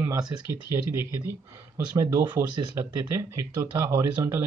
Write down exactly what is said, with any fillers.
Masses की theory देखी थी, उसमें दो फोर्सेस लगते थे। एक तो था हॉरिजॉन्टल